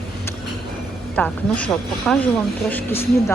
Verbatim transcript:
Так, ну що, покажу вам трошки сніданок.